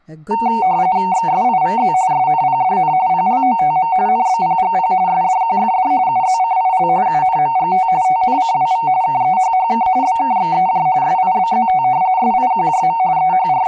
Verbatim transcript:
A goodly audience had already assembled in the room, and among them the girl seemed to recognize an acquaintance, for after a brief hesitation she advanced and placed her hand in that of a gentleman who had risen on her entrance.